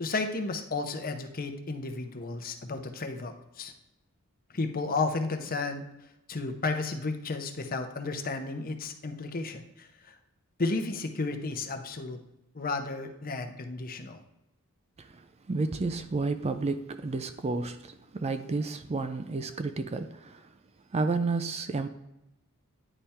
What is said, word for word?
Society must also educate individuals about the trade-offs. People often consent to privacy breaches without understanding its implication, believing security is absolute rather than conditional. Which is why public discourse like this one is critical. Awareness